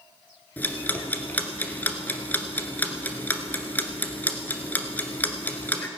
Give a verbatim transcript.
(no speech)